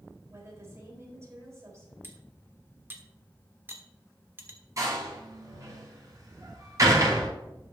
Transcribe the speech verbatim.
whether the same immaterial substance.